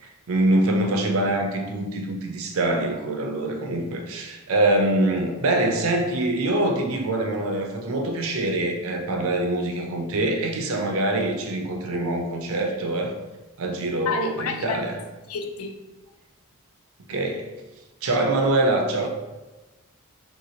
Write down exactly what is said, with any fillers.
Non non fa non faceva neanche tutti, tutti gli stadi ancora allora comunque. Ehm, bene, senti, io ti dico, guarda Emanuele, mi ha fatto molto piacere eh, parlare di musica con te e chissà, magari ci rincontreremo a un concerto, eh, a Dai, giro per volentieri vengo a l'Italia. sentirti. Ok? Ciao Emanuela, ciao.